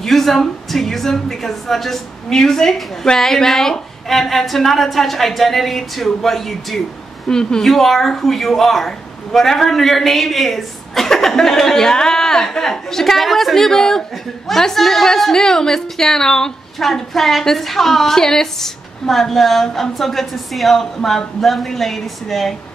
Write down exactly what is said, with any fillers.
use them to use them because it's not just music, right? You know? Right. And and to not attach identity to what you do. Mm-hmm. You are who you are, whatever your name is. Yeah. Shakai, what's new, boo? What's, what's new? What's new, Miss Piano? Trying to practice Miss hard. Pianist. My love, I'm so good to see all my lovely ladies today.